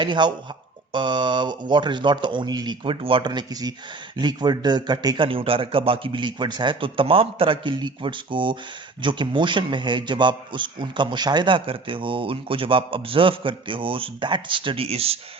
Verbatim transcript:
anyhow water is not the only liquid, water ने किसी liquid का टेका नहीं उठा रखा, बाकी भी लिक्विड्स हैं। तो तमाम तरह के लिक्विड्स को जो कि मोशन में है, जब आप उस उनका मुशाहिदा करते हो, उनको जब आप ऑब्जर्व करते हो, सो दैट स्टडी इज